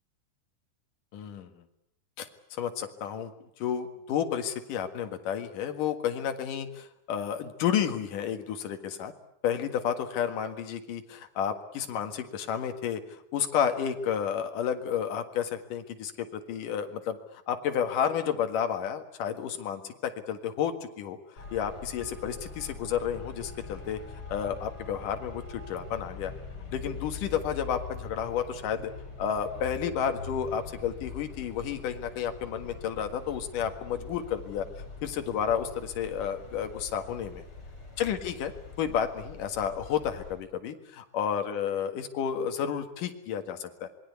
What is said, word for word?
हुँ। समझ सकता हूँ। जो दो परिस्थिति आपने बताई है वो कहीं न कहीं अ, जुड़ी हुई है एक-दूसरे के साथ। पहली दफ़ा तो ख़ैर मान लीजिए कि आप किस मानसिक दशा में थे उसका एक अ, अलग अ, आप कह सकते हैं कि जिसके प्रति अ, मतलब आपके व्यवहार में जो बदलाव आया शायद उस मानसिकता के चलते हो चुकी हो या आप किसी ऐसी परिस्थिति से गुज़र रहे हों जिसके चलते अ, आपके व्यवहार में वो चिड़चिड़ापन आ गया। लेकिन दूसरी दफ़ा जब आपका झगड़ा हुआ तो शायद अ, पहली बार जो आपसे गलती हुई थी, वही कहीं न कहीं आपके मन में चल रहा था, तो उसने आपको मजबूर कर दिया, फिर से दोबारा उस तरह से अ, ग गुस्सा होने में। चलिए ठीक है, कोई बात नहीं, ऐसा होता है कभी-कभी और अ, इसको ज़रूर ठीक किया जा सकता है।